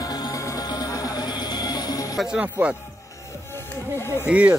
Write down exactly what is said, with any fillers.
Vai tirar uma foto. Isso.